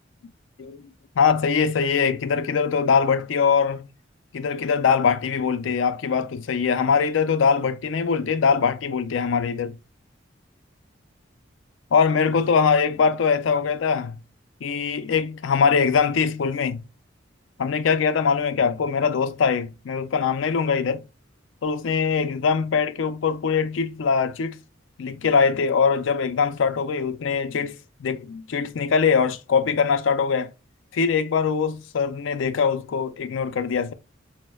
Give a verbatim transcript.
हाँ सही है सही है, किधर किधर तो दाल भट्टी और किधर किधर दाल बाटी भी बोलते हैं। आपकी बात तो सही है, हमारे इधर तो दाल भट्टी नहीं बोलते, दाल बाटी बोलते हैं हमारे इधर। और मेरे को तो हाँ एक बार तो ऐसा हो गया था कि एक हमारे एग्जाम थी स्कूल में। हमने क्या किया था मालूम है क्या आपको? मेरा दोस्त था एक, मैं उसका नाम नहीं लूंगा इधर। तो उसने एग्जाम पैड के ऊपर पूरे चीट्स ला चीट्स लिख के लाए थे, और जब एग्जाम स्टार्ट हो गई उसने चीट्स देख चीट्स निकाले और कॉपी करना स्टार्ट हो गया। फिर एक बार वो सर ने देखा, उसको इग्नोर कर दिया सर।